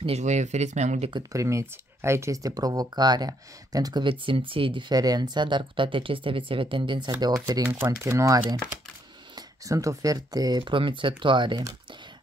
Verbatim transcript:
Deci voi oferiți mai mult decât primiți. Aici este provocarea, pentru că veți simți diferența, dar cu toate acestea veți avea tendința de a oferi în continuare. Sunt oferte promițătoare.